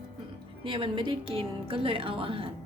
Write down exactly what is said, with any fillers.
เนี่ยมันไม่ได้กินก็เลยเอาอาหาร